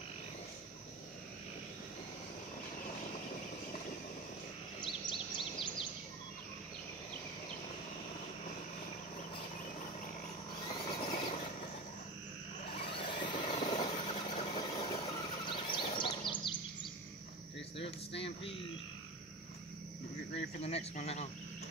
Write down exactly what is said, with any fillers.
There's the stampede. We'll get ready for the next one now.